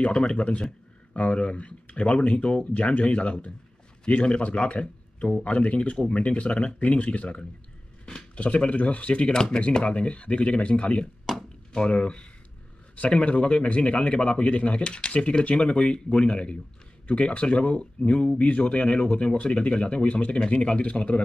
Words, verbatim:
ये automatic weapons हैं और रिवॉल्वर नहीं तो जैम जो है ज़्यादा होते हैं। ये जो है मेरे पास ग्लॉक है, तो आज हम देखेंगे कि इसको मेंटेन किस तरह करना है, क्लीनिंग उसकी किस तरह करनी है। तो सबसे पहले तो जो है सेफ्टी के लिए आप मैगजीन निकाल देंगे, देख लीजिए कि मैगजीन खाली है। और सेकंड मेथड होगा कि मैगजीन निकालने के बाद आपको ये देखना है कि सेफ्टी के लिए चेंबर में कोई गोली ना रह गई हो, क्योंकि अक्सर जो है वो न्यू बीज जो होते हैं या नए लोग होते हैं वो अक्सर गलती कर जाते हैं, वही समझते हैं कि मैगजीन निकाल दी तो इसका मतलब